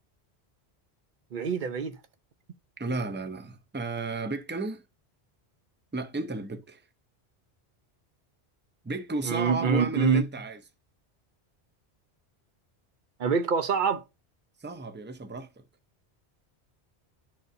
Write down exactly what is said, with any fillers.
بعيدة بعيدة. لا لا لا، آه بك انا. لا انت اللي بك. بك م- وصعب م- واعمل اللي م. انت عايزه. أبيك وصعب. صعب يا باشا براحتك.